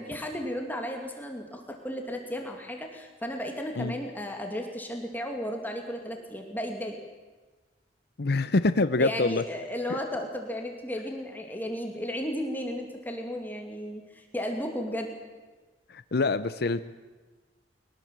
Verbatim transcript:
في حد بيرد عليا مثلا متاخر كل ثلاث ايام او حاجه، فانا بقيت انا كمان ادريفت الشات بتاعه وارد عليه كل ثلاث ايام، بقى يتضايق. بجد والله. يعني اللي هو طب يعني انتوا جايبين يعني العين دي منين ان انتوا تكلموني؟ يعني يا قلبكم بجد. لا بس